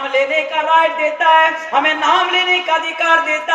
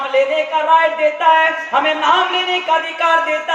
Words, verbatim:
लेने का राइट देता है, हमें नाम लेने का अधिकार देता है।